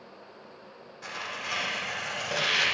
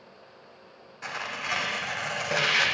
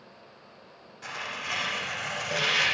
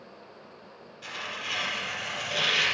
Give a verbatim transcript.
(no speech)